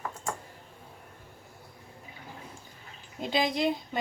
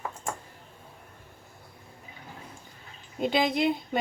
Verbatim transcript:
এটা এই যে